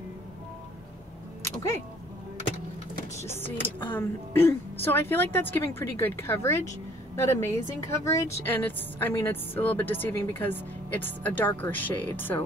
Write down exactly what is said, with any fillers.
Okay. Let's just see. Um, so I feel like that's giving pretty good coverage. Not amazing coverage, and it's, I mean, it's a little bit deceiving because it's a darker shade, so